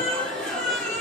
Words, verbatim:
(no speech)